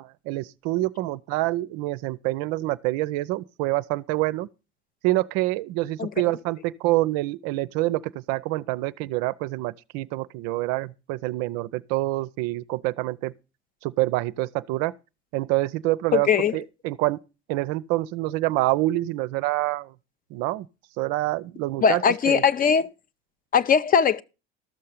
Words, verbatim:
el estudio como tal, mi desempeño en las materias y eso fue bastante bueno, sino que yo sí sufrí Ok. bastante con el, el hecho de lo que te estaba comentando, de que yo era pues el más chiquito, porque yo era pues el menor de todos, fui completamente súper bajito de estatura, entonces sí tuve problemas Ok. porque en, cuan- en ese entonces no se llamaba bullying, sino eso era, no, eso era los Bueno, muchachos aquí, que, aquí, aquí es chalequeo.